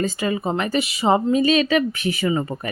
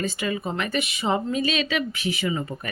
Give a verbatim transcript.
Cholesterol কমায়। তো সব মিলিয়ে এটা ভীষণ উপকারী।